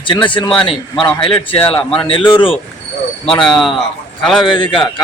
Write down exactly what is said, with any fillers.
చిన్న సినిమాని మనం హైలైట్ చేయాలా. మన నెల్లూరు మన కళావేదిక